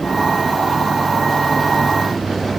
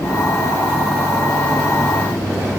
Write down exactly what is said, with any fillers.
(no speech)